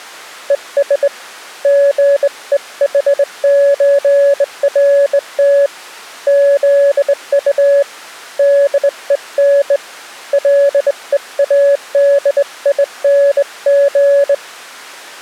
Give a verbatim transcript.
(no speech)